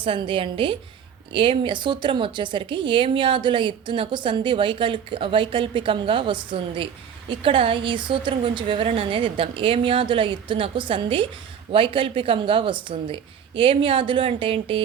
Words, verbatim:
సంధి అండి. ఏం సూత్రం వచ్చేసరికి ఏమ్యాదుల ఎత్తునకు సంధి వైకల్ వైకల్పికంగా వస్తుంది. ఇక్కడ ఈ సూత్రం గురించి వివరణ అనేది ఇద్దాం. ఏమ్యాదుల ఎత్తునకు సంధి వైకల్పికంగా వస్తుంది. ఏమ్యాదులు అంటే ఏంటి?